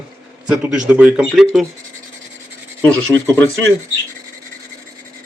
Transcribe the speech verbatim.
Це туди ж до боєкомплекту. Теж швидко працює.